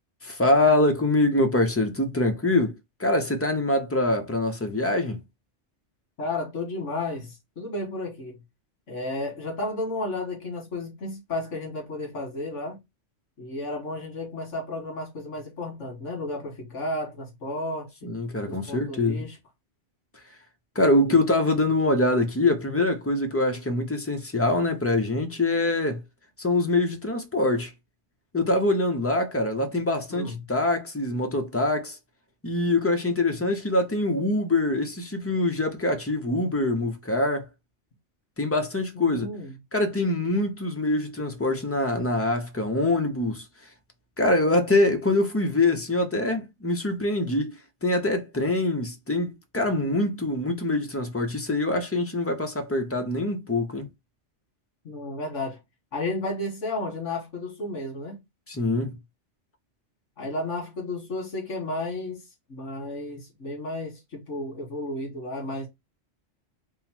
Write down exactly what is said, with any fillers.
Fala comigo, meu parceiro, tudo tranquilo? Cara, você tá animado pra, pra nossa viagem? Cara, tô demais. Tudo bem por aqui. É, já tava dando uma olhada aqui nas coisas principais que a gente vai poder fazer lá. E era bom a gente já começar a programar as coisas mais importantes, né? Lugar para ficar, transporte, Sim, cara, os com pontos certeza. turísticos. Cara, o que eu tava dando uma olhada aqui, a primeira coisa que eu acho que é muito essencial, né, pra gente é são os meios de transporte. Eu tava olhando lá, cara, lá tem bastante Hum. táxis, mototáxis, e o que eu achei interessante é que lá tem o Uber, esses tipos de aplicativo, Uber, Movecar. Tem bastante coisa. Hum. Cara, tem muitos meios de transporte na, na África, ônibus. Cara, eu até, quando eu fui ver, assim, eu até me surpreendi. Tem até trens, tem, cara, muito, muito meio de transporte. Isso aí eu acho que a gente não vai passar apertado nem um pouco, hein? Não, é verdade. A gente vai descer aonde? Na África do Sul mesmo, né? Sim. Aí lá na África do Sul eu sei que é mais, mais, bem mais, tipo, evoluído lá, mais